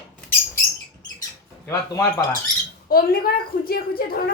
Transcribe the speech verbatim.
এবার তোমার পালা। অমনি করে খুঁচিয়ে খুঁচিয়ে ধরো।